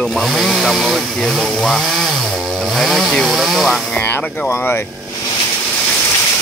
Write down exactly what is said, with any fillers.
Mở miệng xong ở bên kia lùa qua. Mình thấy nó chiều đó các bạn, ngã đó các bạn ơi.